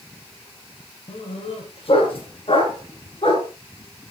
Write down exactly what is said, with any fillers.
(no speech)